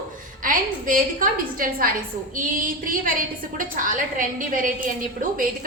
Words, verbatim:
And వేదిక digital saris, ఈ three varieties కూడా చాలా ట్రెండీ వెరైటీ అండి. ఇప్పుడు వేదిక